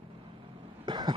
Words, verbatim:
(no speech)